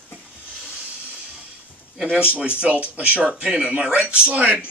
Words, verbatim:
and instantly felt a sharp pain in my right side.